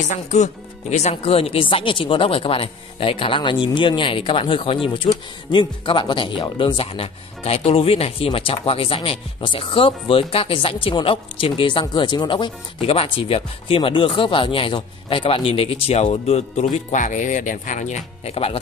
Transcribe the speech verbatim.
răng cưa, những cái răng cưa, những cái rãnh ở trên con ốc này các bạn này. Đấy, khả năng là nhìn nghiêng này thì các bạn hơi khó nhìn một chút, nhưng các bạn có thể hiểu đơn giản là cái tô lô vít này khi mà chọc qua cái rãnh này nó sẽ khớp với các cái rãnh trên con ốc, trên cái răng cưa ở trên con ốc ấy, thì các bạn chỉ việc khi mà đưa khớp vào như này rồi, đây các bạn nhìn thấy cái chiều đưa tô lô vít qua cái đèn pha nó như này, đây các bạn có